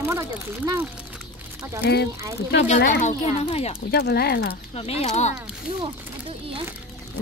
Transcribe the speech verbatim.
món đồ kỹ năng em cũng cho bà lá hầu kia nó hay vậy cũng cho bà lá là mà mấy giờ